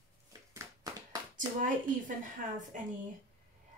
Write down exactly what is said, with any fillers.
Do I even have any